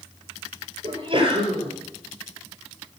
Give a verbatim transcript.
(no speech)